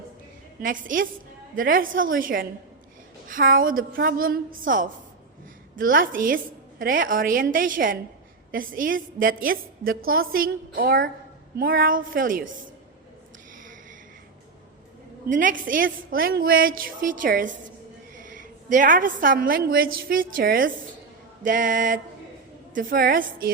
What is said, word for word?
Next is the resolution, how the problem solved. The last is reorientation, that is, that is the closing or moral values. The next is language features. There are some language features that the first is